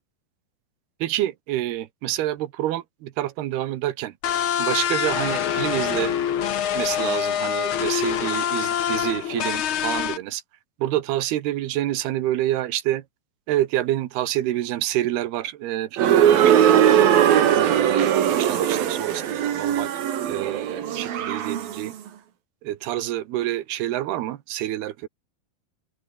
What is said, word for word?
Peki, eee, mesela bu program bir taraftan devam ederken başkaca, hani, film izlemesi lazım, hani, ve sevdiği iz dizi, film falan dediniz. Burada tavsiye edebileceğiniz, hani, böyle, ya, işte, evet, ya, benim tavsiye edebileceğim seriler var, eee, filmler var, işte, haftalarla, eee, başlangıçta sonrasında normal, eee, bir şekilde izleyebileceğim, eee, tarzı böyle şeyler var mı? Seriler, fi